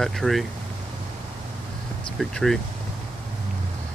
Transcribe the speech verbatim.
That tree. It's a big tree.